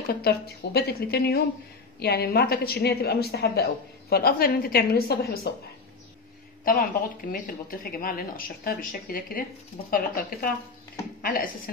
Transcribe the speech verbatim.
كترتي وباتت لتاني يوم يعني ما اعتقدش ان هي تبقى مستحبه قوي، فالافضل ان انت تعمليه الصبح بالصبح. طبعا باخد كميه البطيخ يا جماعه اللي انا قشرتها بالشكل ده كده، بخرطها قطع على اساس